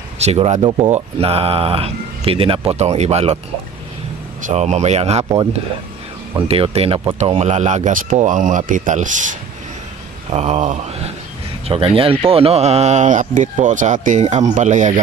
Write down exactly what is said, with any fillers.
sigurado po na pwede na po itong ibalot. So mamayang hapon, unti-unti na po itong malalagas po ang mga petals. Uh, so ganyan po, no, ang update po sa ating ampalaya.